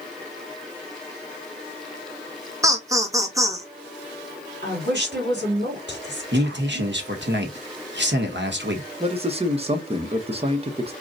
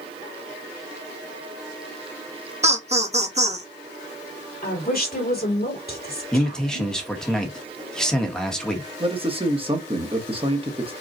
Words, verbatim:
I wish there was a note to this. The invitation is for tonight. You sent it last week. Let us assume something of the scientific